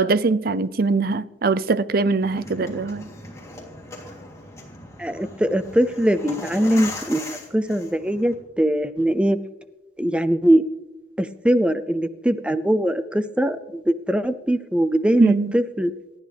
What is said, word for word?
درس انت اتعلمتيه منها او لسه فاكراه منها كده اللي هو الط- الطفل بيتعلم من القصص دهيت ان ايه، يعني الصور اللي بتبقى جوه القصة بتربي في وجدان مم. الطفل